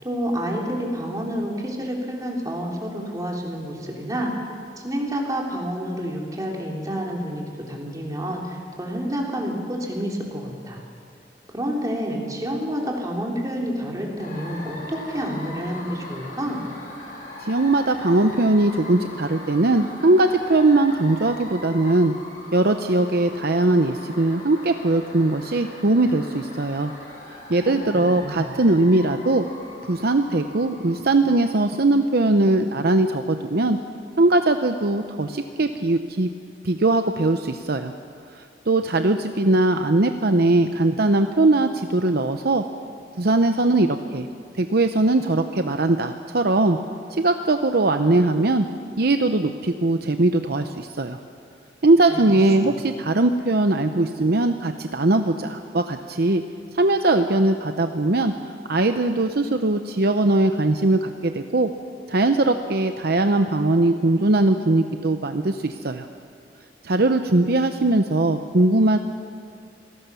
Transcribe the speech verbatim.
또 아이들이 방언으로 퀴즈를 풀면서 서로 도와주는 모습이나 진행자가 방언으로 유쾌하게 인사하는 분위기도 담기면 더 현장감 있고 재미있을 것 같아. 그런데 지역마다 방언 표현이 다를 때는 어떻게 안내를 하는 게 좋을까? 지역마다 방언 표현이 조금씩 다를 때는 한 가지 표현만 강조하기보다는 여러 지역의 다양한 예시를 함께 보여주는 것이 도움이 될 수 있어요. 예를 들어 같은 의미라도 부산, 대구, 울산 등에서 쓰는 표현을 나란히 적어두면 참가자들도 더 쉽게 비, 기- 비교하고 배울 수 있어요. 또 자료집이나 안내판에 간단한 표나 지도를 넣어서 부산에서는 이렇게, 대구에서는 저렇게 말한다처럼 시각적으로 안내하면 이해도도 높이고 재미도 더할 수 있어요. 행사 중에 알겠어. 혹시 다른 표현 알고 있으면 같이 나눠보자와 같이 참여자 의견을 받아보면 아이들도 스스로 지역 언어에 관심을 갖게 되고 자연스럽게 다양한 방언이 공존하는 분위기도 만들 수 있어요. 자료를 준비하시면서 궁금한